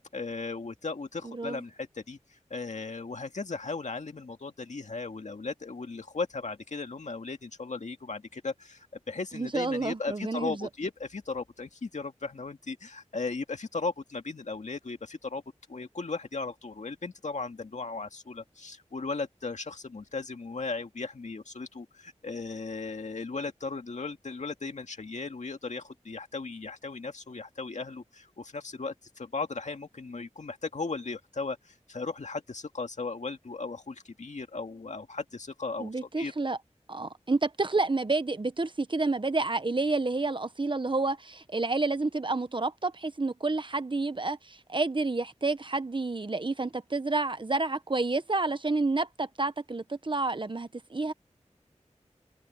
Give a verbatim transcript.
آآ وت وتاخد بالها من برافو. الحتّة دي آآ وهكذا أحاول أعلّم الموضوع ده ليها ولأولاد ولإخواتها بعد كده اللي هم أولادي إن شاء الله اللي هييجوا بعد كده، بحيث إن إن شاء دايمًا الله، يبقى في ربنا ترابط، يرزقك. يبقى في ترابط أكيد يا رب إحنا وأنتِ آآ يبقى في ترابط ما بين الأولاد ويبقى في ترابط وكل واحد يعرف دوره، البنت طبعًا دلوعة وعسولة والولد شخص ملتزم وواعي وبيحمي أسرته، آآ الولد در الولد الولد دايمًا شيّال ويقدر ياخد يحتوي يحتوي نَفْسه ويحتوي أهله، وفي نَفْس الوقت في بعض الأحيان ممكن ما يكون محتاج هو اللي يُحتوى، فيروح لحد ثقة سواء والده أو أخوه الكبير أو أو حد ثقة أو صديق. بتخلق آه، أنت بتخلق مبادئ بتُرثي كده مبادئ عائلية اللي هي الأصيلة، اللي هو العيلة لازم تبقى مترابطة بحيث إن كل حد يبقى قادر يحتاج حد يلاقيه، فأنت بتزرع زرعة كويسة علشان النبتة بتاعتك اللي تطلع لمّا هتسقيها